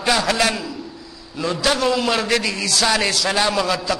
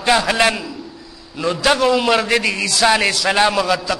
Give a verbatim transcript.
كهلا نو دغه عمر د عيسى عليه السلام غ